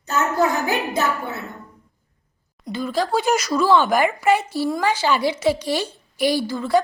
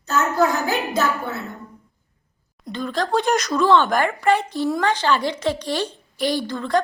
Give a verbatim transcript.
তারপর হবে ডাক পড়ানো। দুর্গাপুজো শুরু হবার প্রায় তিন মাস আগের থেকেই এই দুর্গা